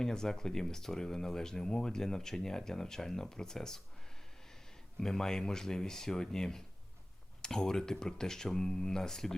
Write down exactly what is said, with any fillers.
В закладі ми створили належні умови для навчання, для навчального процесу. Ми маємо можливість сьогодні говорити про те, що на слідуючий